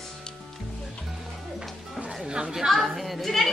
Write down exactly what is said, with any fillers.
Did anyone